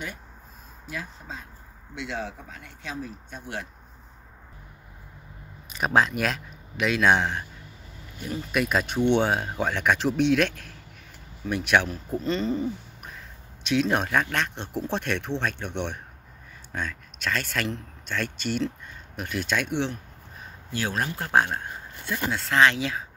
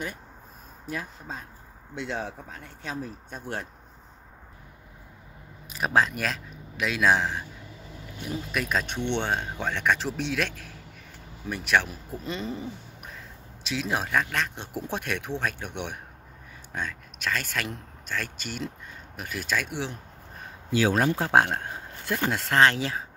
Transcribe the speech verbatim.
đấy nhá các bạn. Bây giờ các bạn hãy theo mình ra vườn các bạn nhé. Đây là những cây cà chua gọi là cà chua bi đấy, mình trồng cũng chín rồi, lác đác rồi, cũng có thể thu hoạch được rồi. Này, trái xanh, trái chín, rồi thì trái ương nhiều lắm các bạn ạ, rất là sai nha.